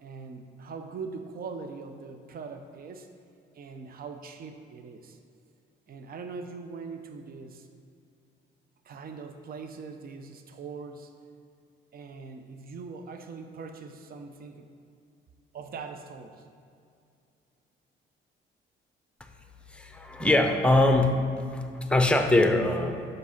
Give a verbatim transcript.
and how good the quality of the product is and how cheap it is. And I don't know if you went into these kind of places, these stores, and if you actually purchase something of that stores. Yeah, um, I shop there. Uh,